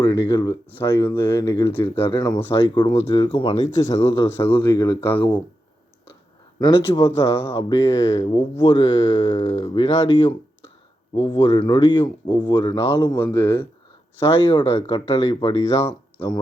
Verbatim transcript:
ஒரு நிகழ்வு சாய் வந்து நிகழ்த்தியிருக்காரு. நம்ம சாய் குடும்பத்தில் இருக்கும் அனைத்து சகோதர சகோதரிகளுக்காகவும் நினச்சி பார்த்தா அப்படியே ஒவ்வொரு வினாடியும் ஒவ்வொரு நொடியும் ஒவ்வொரு நாளும் வந்து சாயோட கட்டளைப்படி தான்